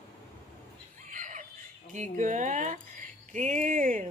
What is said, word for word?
কি গো কি